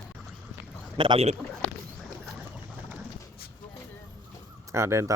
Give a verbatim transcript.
แม่ตาดีเลยอ่าเดินต่อ